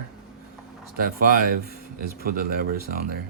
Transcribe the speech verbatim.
Step five is put the levers on there.